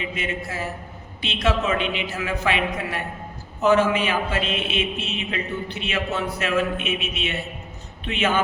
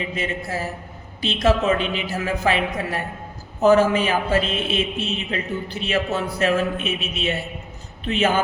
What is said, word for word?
दे रखा है, पी का कोऑर्डिनेट हमें फाइंड करना है और हमें यहाँ पर ये A P equal to three upon seven ए भी दिया है। तो यहाँ